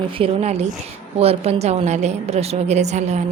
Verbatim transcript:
फिरून आली, वर पण जाऊन आले, ब्रश वगैरे झालं आणि